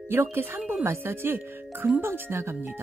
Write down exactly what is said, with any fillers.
이렇게 삼 분 마사지 금방 지나갑니다.